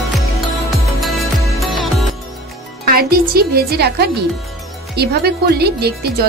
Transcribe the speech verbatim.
আর দিচ্ছি ভেজে রাখা ডিম। এভাবে করলে দেখতে